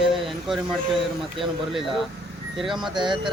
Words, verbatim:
Enquiry ಮಾಡ್ತಿದ್ರು, ಮತ್ತೇನು ಬರಲಿಲ್ಲ. ತಿರ್ಗಾ ಮತ್ತೆ